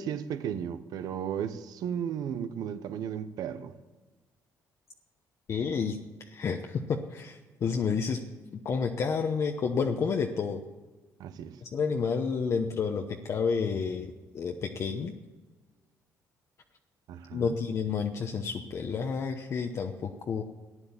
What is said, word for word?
sí es pequeño, pero es un, como del tamaño de un perro. ¡Ey! Entonces me dices, come carne, co- bueno, come de todo. Así es. Es un animal dentro de lo que cabe eh, pequeño. No Ajá. tiene manchas en su pelaje y tampoco.